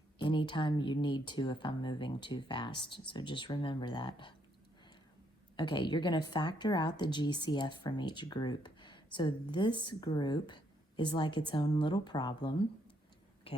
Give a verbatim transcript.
anytime you need to if I'm moving too fast. So just remember that. Okay, you're going to factor out the G C F from each group. So this group is like its own little problem.